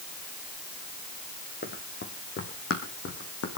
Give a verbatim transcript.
(no speech)